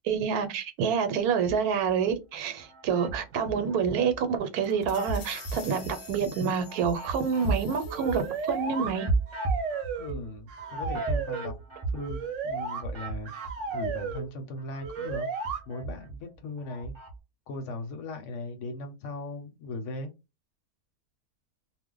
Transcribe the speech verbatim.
Ê nha, nghe là thấy nổi da gà đấy. Kiểu tao muốn buổi lễ có một cái gì đó là thật là đặc biệt mà kiểu không máy móc, không rập khuôn như mày. Ừm, có thể thông qua đọc thư, ừm, gọi là, gửi bản thân trong tương lai cũng được. Mỗi bạn viết thư này, cô giáo giữ lại này, đến năm sau gửi về.